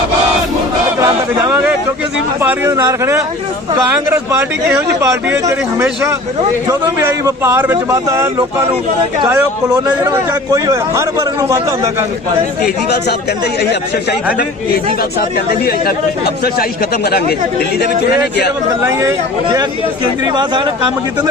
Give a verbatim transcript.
ਕਰਾਂ ਤੱਕ ਜਾਵਾਂਗੇ ਕਿਉਂਕਿ ਅਸੀਂ ਵਪਾਰੀਆਂ ਦੇ ਨਾਲ ਖੜੇ ਆ। ਕਾਂਗਰਸ ਪਾਰਟੀ ਇਹੋ ਜਿਹੀ ਪਾਰਟੀ ਹੈ ਜਿਹੜੀ ਹਮੇਸ਼ਾ ਜਦੋਂ ਵੀ ਆਈ ਵਪਾਰ ਵਿੱਚ ਵਾਧਾ ਲੋਕਾਂ ਨੂੰ, ਚਾਹੇ ਉਹ ਕਲੋਨਾ ਜਿਹੜਾ ਚਾਹੇ ਕੋਈ ਹੋਇਆ, ਹਰ ਵਰਗ ਨੂੰ ਵਾਧਾ ਹੁੰਦਾ ਕਾਂਗਰਸ ਪਾਰਟੀ। ਕੇਜਰੀਵਾਲ ਸਾਹਿਬ ਕਹਿੰਦੇ ਅਸੀਂ ਅਫਸਰਸ਼ਾਹੀ ਖਤਮ ਕੇਜਰੀਵਾਲ ਸਾਹਿਬ ਕਹਿੰਦੇ ਸੀ ਅਫਸਰਸ਼ਾਹੀ ਖਤਮ ਕਰਾਂਗੇ। ਦਿੱਲੀ ਦੇ ਵਿੱਚ ਉਹਨਾਂ ਨੇ ਕਿਹਾ ਗੱਲਾਂ ਹੀ ਜੇ ਕੇਜਰੀਵਾਲ ਸਾਹਿਬ ਨੇ ਕੰਮ ਕੀਤੇ